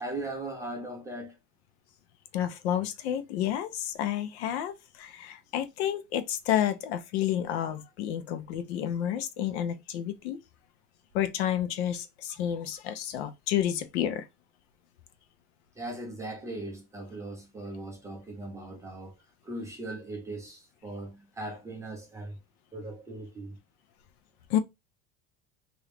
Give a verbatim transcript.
Have you ever heard of that? A flow state? Yes, I have. I think it's that a feeling of being completely immersed in an activity where time just seems uh, so to disappear. Yes, exactly. It's the philosopher was talking about how crucial it is for happiness and productivity.